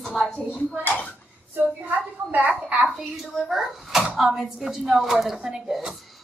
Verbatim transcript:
lactation clinic. So if you have to come back after you deliver, um, it's good to know where the clinic is.